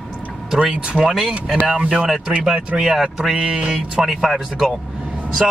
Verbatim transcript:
three twenty, and now I'm doing a three by three at three twenty-five is the goal.